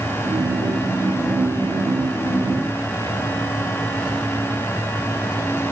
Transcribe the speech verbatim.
(no speech)